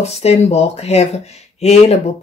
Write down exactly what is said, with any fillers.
Steenbok hebben hele